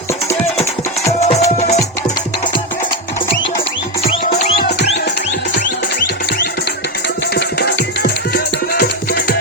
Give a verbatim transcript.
(no speech)